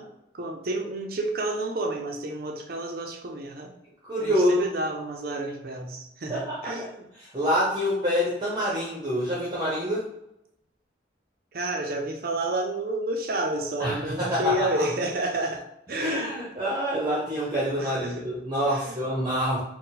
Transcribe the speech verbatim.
Com tem um tipo que elas não comem, mas tem um outro que elas gostam de comer, aham. A gente sempre Curioso. dava umas laranja pra elas. Lá tinha o pé de tamarindo. Já viu tamarindo? Cara, já vi falar lá no no Chaves só, não cheguei a ver. Ai, lá tinha um pé de tamarindo. Nossa, eu amava.